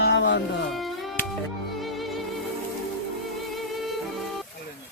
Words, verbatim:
Lavanda.